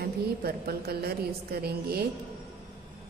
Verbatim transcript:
भी purple colour use करेंगे।